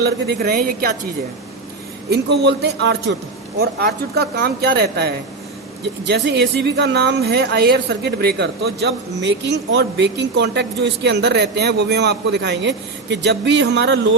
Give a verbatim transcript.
Colour के दिख रहे हैं, ये क्या चीज है? इनको बोलते हैं आर्चुट। और आर्चुट का काम क्या रहता है? जैसे एसीबी का नाम है आईआर सर्किट ब्रेकर, तो जब मेकिंग और बेकिंग कॉन्टैक्ट जो इसके अंदर रहते हैं वो भी हम आपको दिखाएंगे कि जब भी हमारा लोड